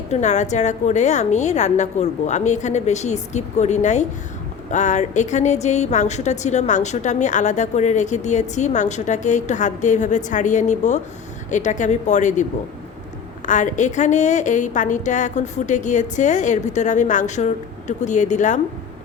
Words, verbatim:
একটু নাড়াচাড়া করে আমি রান্না করব। আমি এখানে বেশি স্কিপ করি নাই। আর এখানে যেই মাংসটা ছিল মাংসটা আমি আলাদা করে রেখে দিয়েছি। মাংসটাকে একটু হাত দিয়ে এইভাবে ছাড়িয়ে নিব, এটাকে আমি পরে দিব। আর এখানে এই পানিটা এখন ফুটে গিয়েছে, এর ভিতরে আমি মাংসটুকু দিয়ে দিলাম।